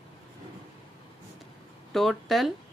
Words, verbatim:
total